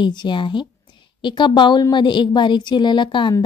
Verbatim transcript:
घ्यायची आहे। एका बाउल मध्ये एक बारीक चिरलेला कांदा